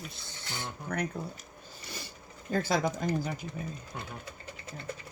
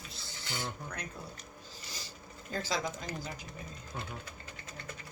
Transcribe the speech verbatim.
Just uh-huh. sprinkle it. You're excited about the onions, aren't you, baby? Uh-huh. Yeah.